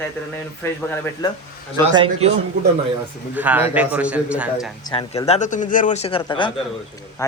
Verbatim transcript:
काहीतरी नवीन फ्रेश बघायला भेटलं. So thank you. कुठं नाही असं म्हणजे डेकोरेशन छान छान छान केलं. दादा तुम्ही दरवर्षी करता का?